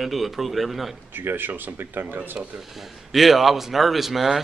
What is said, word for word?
And do it, prove it every night. Did you guys show some big time guts out there tonight? Yeah, I was nervous, man.